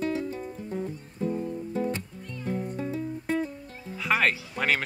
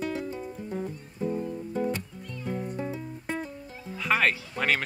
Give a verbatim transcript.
Hi, my name is